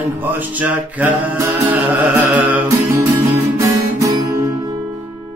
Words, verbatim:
Hoşça kal.